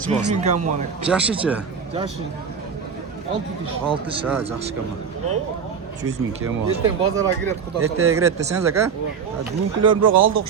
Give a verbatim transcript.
Sizin kamera. Yaşıca? Yaşı. altı diş. altı diş ha, yaxşı kamera. yüz ming kamera. Erten bazara giret Xudo. Ertaga giret deseniz aka. Bugunkilarni biroq aldik